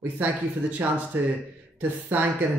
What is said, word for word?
We thank you for the chance to, to thank and